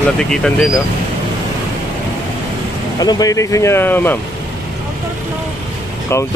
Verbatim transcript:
Natikitan din, no? Anong violation niya, ma'am? Counterflow. Counter